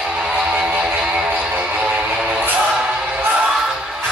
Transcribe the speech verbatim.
(no speech)